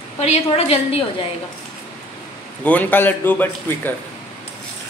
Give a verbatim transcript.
पर ये थोड़ा जल्दी हो जाएगा। गोंद का लड्डू बट क्विकर।